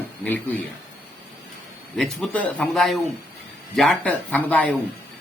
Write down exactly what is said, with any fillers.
നിൽക്കുകയാണ്. രജ്പുത്ത് സമുദായവും ജാട്ട് സമുദായവും